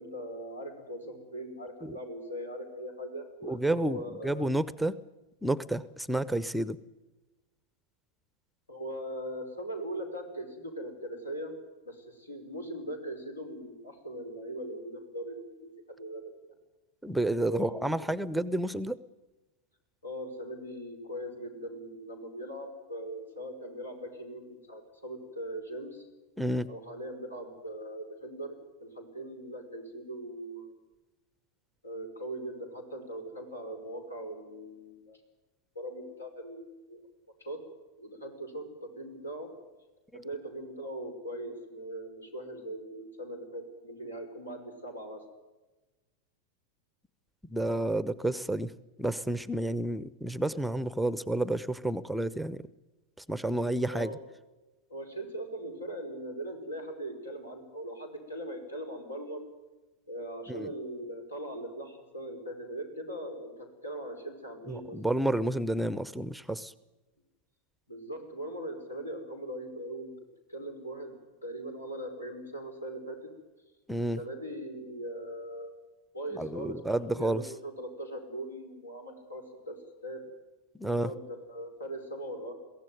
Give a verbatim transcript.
عارف توصل فين، عارف تلعبه ازاي، عارف اي حاجه. وجابوا جابوا نكتة نكتة اسمها كايسيدو. هو السنه الاولى بتاعت كايسيدو كانت كارثيه، بس السي- الموسم ده كايسيدو من احسن اللعيبه اللي موجوده في الدوري الانجليزي، خلي بالك يعني. ب- هو عمل حاجة بجد الموسم ده؟ اه السنه دي كويس جدا لما بيلعب، آه، سواء كان بيلعب باك يمين ساعه اصابه آه، جيمس، امم او حاليا بيلعب آه، ديفندر. في الحالتين لا كايسيدو آه، قوي جدا. حتى انت لو دخلت على المواقع والبرامج بتاعت الماتشات ودخلت شفت التقييم بتاعه، هتلاقي التقييم بتاعه كويس، م- مش وحش زي السنة اللي فاتت. ممكن يعني يكون معدي السبعة مثلا. ده ده قصة دي. بس مش يعني مش بسمع عنه خالص ولا بشوف له مقالات يعني. ما بسمعش عنه أي حاجة. هو هو تشيلسي أصلا من الفرق اللي نادرا تلاقي حد يتكلم عنها، أو لو حد اتكلم هيتكلم عن بالمر آه، عشان مم. الطلعة اللي طلعها السنة اللي فاتت. غير كده أنت هتتكلم على تشيلسي عن مين مثلا؟ بالمر الموسم ده نام أصلا مش حاسه. بالظبط، بالمر السنة دي أرقامه ضعيفة أوي. أنت بتتكلم بواحد تقريبا عمل أربعين مساهمة السنة اللي فاتت، امم السنة دي آه، بايظ على خالص. مش قد جايب خالص. مئتين وتلتاشر جول وعمل خمس ست اسيستات. اللي هو اه انت فرق السما والارض.